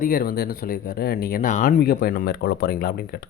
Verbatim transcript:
அதிகாரி வந்து என்ன சொல்லியிருக்காரு, நீங்கள் என்ன ஆன்மீக பயணம் மேற்கொள்ள போகிறீங்களா அப்படின்னு கேட்டிருக்காரு.